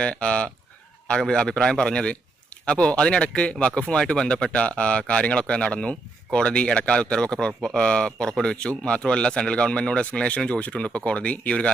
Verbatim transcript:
അഭിപ്രായം പറഞ്ഞത്. അപ്പോൾ അതിനിടയ്ക്ക് വഖഫുമായിട്ട് ബന്ധപ്പെട്ട കാര്യങ്ങളൊക്കെ നടന്നു. കോടതി ഇടക്കാല ഉത്തരവൊക്കെ പുറപ്പെടുവിച്ചു. മാത്രമല്ല സെൻട്രൽ ഗവൺമെൻറ്റിനോട് എക്സ്പ്ലനേഷനും ചോദിച്ചിട്ടുണ്ട് ഇപ്പോൾ കോടതി ഈ ഒരു